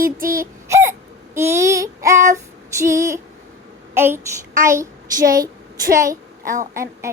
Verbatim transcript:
D, E, F, G, H, I, J, K, L, M, N.